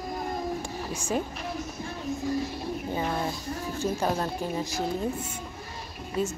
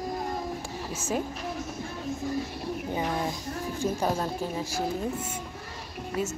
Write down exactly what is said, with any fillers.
You see? Yeah, fifteen thousand Kenyan shillings. This